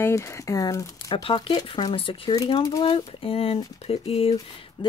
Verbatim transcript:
made um, a pocket from a security envelope and put you